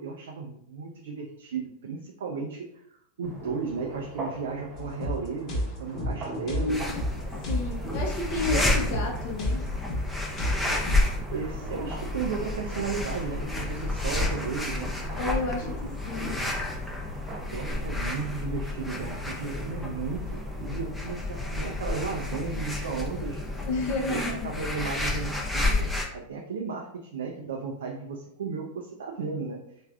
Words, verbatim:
eu achava muito divertido, principalmente o dois, né, que eu acho que ele viaja com a realeza, fica no castelo. Sim, eu acho que tem outro gato, né? Esse, eu acho que tem muita personalidade, né? É, eu acho que sim. Muito divertido, né? E eu acho que aquela lavanda de micro-ondas, tá falando mais de tem aquele marketing, né, que dá vontade de você comer o que você tá vendo, né?